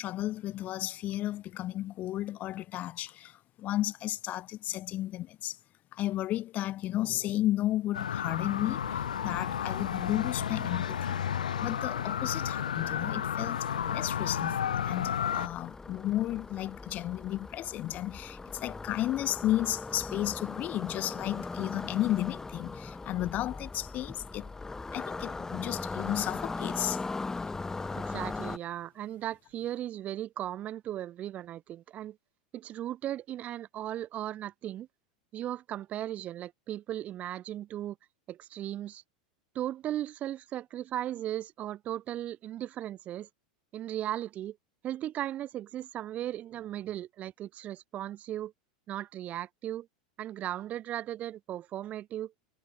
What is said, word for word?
struggled with was fear of becoming cold or detached once I started setting limits. I worried that, you know, saying no would harden me, that I would lose my empathy. But the opposite happened, you know, it felt less resentful and uh, more like genuinely present. And it's like kindness needs space to breathe, just like, you know, any living thing. And without that space, it, I think it just, you know, suffocates. Exactly, yeah. And that fear is very common to everyone, I think. And it's rooted in an all or nothing view of comparison. Like people imagine two extremes, total self sacrifices or total indifferences. In reality, healthy kindness exists somewhere in the middle, like it's responsive, not reactive, and grounded rather than performative.